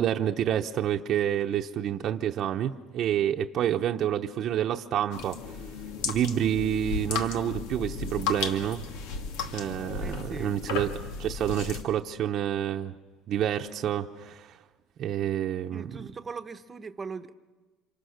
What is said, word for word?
moderne ti restano perché le studi in tanti esami e, e poi ovviamente con la diffusione della stampa i libri non hanno avuto più questi problemi, no? Eh, hanno iniziato- c'è stata una circolazione diversa. Sì, tu- e- tutto quello che studi è quello di-